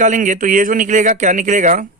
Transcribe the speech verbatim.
निकालेंगे तो ये जो निकलेगा क्या निकलेगा,